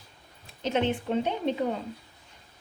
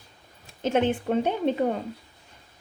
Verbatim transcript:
ఇట్లా తీసుకుంటే మీకు